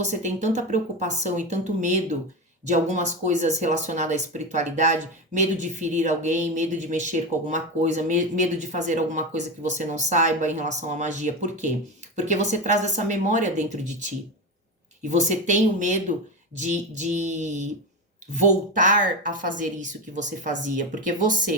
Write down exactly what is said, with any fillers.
você tem tanta preocupação e tanto medo de algumas coisas relacionadas à espiritualidade, medo de ferir alguém, medo de mexer com alguma coisa, medo de fazer alguma coisa que você não saiba em relação à magia. Por quê? Porque você traz essa memória dentro de ti. E você tem o medo de, de voltar a fazer isso que você fazia. Porque você,